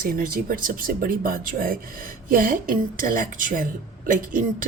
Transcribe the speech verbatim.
energy, but सबसे बड़ी बात जो है यह है इंटेलेक्चुअल, लाइक इंट